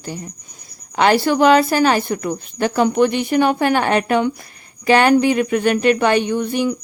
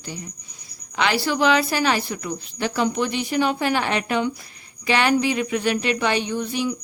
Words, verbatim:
हैं। Isobars and isotopes. The composition of an atom can be represented by using